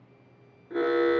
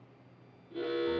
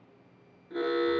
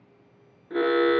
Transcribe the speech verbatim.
(no speech)